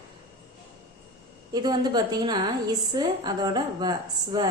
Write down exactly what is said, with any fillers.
இது வந்து பாத்தீங்கன்னா இஸ் அதோட வ ஸ்வ